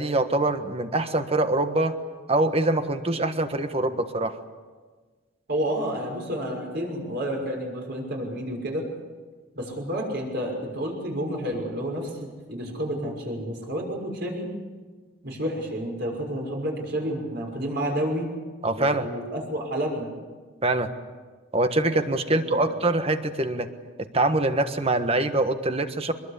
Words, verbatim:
دي يعتبر من احسن فرق اوروبا، او اذا ما كنتوش احسن فريق في اوروبا بصراحه. هو اه انا بص انا محترم رايك يعني مثلا انت مدريدي وكده، بس خد بالك يعني انت انت قلت جمله حلوه اللي هو نفس السكواد بتاع تشافي، بس خلي بالك برضه تشافي مش وحش يعني. انت لو خدت خد بالك تشافي احنا واخدين معاه دوري اه فعلا. وفي اسوء حالاتنا. فعلا هو تشافي كانت مشكلته اكتر حته ال- التعامل النفسي مع اللعيبه واوضه اللبس.